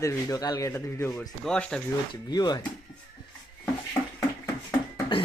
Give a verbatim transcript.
video কালকে একটা video করছি, দশটা ভিউ হচ্ছে, ভিউ হয়